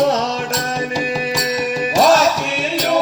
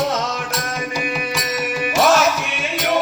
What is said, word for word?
பாடனே